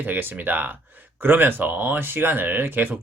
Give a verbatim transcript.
되겠습니다. 그러면서 시간을 계속